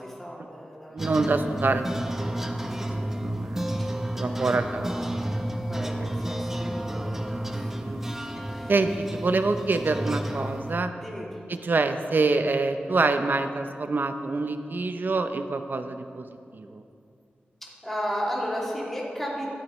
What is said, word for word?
Non da usare ancora a casa. Senti, volevo chiedere una cosa, e cioè se eh, tu hai mai trasformato un litigio in qualcosa di positivo. Ah, allora sì, mi è capitato